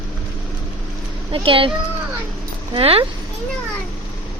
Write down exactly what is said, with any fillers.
Oké. Huh?